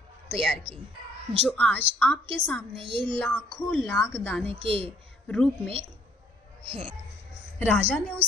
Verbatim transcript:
तैयार की, जो आज आपके सामने ये लाखों लाख दाने के रूप में है। राजा ने उस